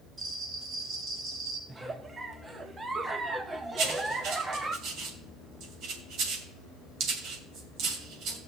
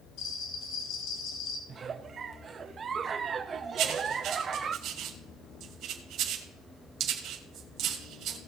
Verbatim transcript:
(no speech)